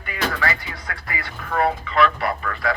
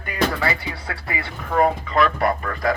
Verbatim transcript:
These are the nineteen sixties chrome cart bumpers that